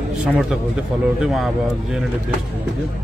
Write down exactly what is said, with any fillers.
समर्थक हुन्थ्यो, फलोवर थियो, उहाँ अब जेएनएलएफ बेस्ट हुन्थ्यो।